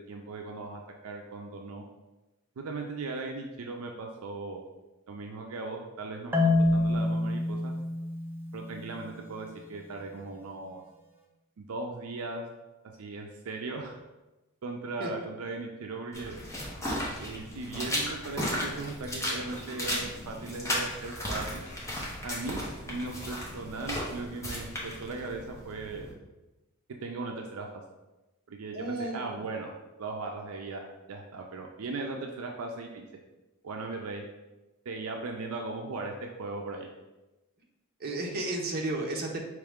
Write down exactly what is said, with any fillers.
tiempo de cuando vas a atacar, cuando no. Justamente llegar a Genichiro me pasó lo mismo que a vos, tal vez no pasó tanto la dama mariposa, pero tranquilamente te puedo decir que tardé como unos dos días, así en serio, contra, contra Genichiro, porque eh, si bien me parece que es un ataque realmente fácil de hacer, a mí, en lo personal, lo que me explotó la cabeza fue que tenga una tercera fase. Porque yo pensé, ah, bueno, dos barras de vida, ya está. Pero viene esa tercera fase y dice, bueno, mi rey, seguí aprendiendo a cómo jugar este juego por ahí. Eh, Es que en serio, esa, ter-